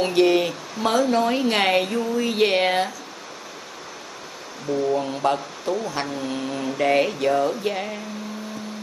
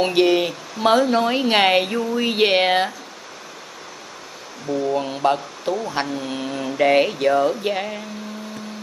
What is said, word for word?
gì mới nói ngày vui vẻ, buồn bật tu hành để dở dang.